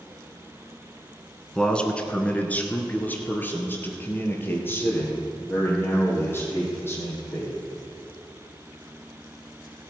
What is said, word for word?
Laws which permitted scrupulous persons to communicate sitting very narrowly escaped the same fate.